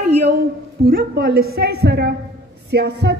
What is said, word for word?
یو پوره پالیسۍ سره سیاست